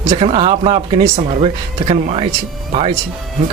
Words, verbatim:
जखन अहाँ अपना आपके नहीं सम्हारबै तखन माय छै भाई छै